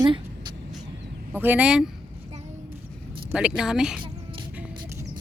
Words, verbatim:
Na. Okay na yan. Balik na kami.